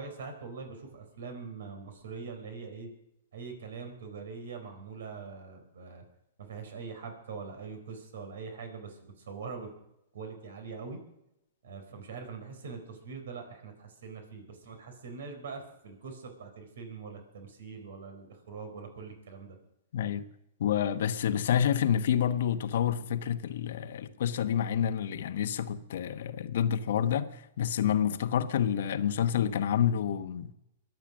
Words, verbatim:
ساعات والله باشوف أفلام مصرية اللي هي إيه، أي كلام، تجارية معمولة ب ما فيهاش أي حبكة ولا أي قصة ولا أي حاجة، بس متصوّرة بquality عالية أوي. آآ فمش عارف، أنا باحس إن التصوير ده لأ، إحنا اتحسّنّا فيه، بس ما اتحسّناش بقى في القصة بتاعة الفيلم ولا التمثيل ولا الإخراج ولا كل الكلام ده. ايوه. وبس بس انا شايف ان في برضو تطور في فكره ال- القصه دي، مع ان انا اللي- يعني لسه كنت آه، ضد الحوار ده. بس لما افتكرت ال- المسلسل اللي كان عامله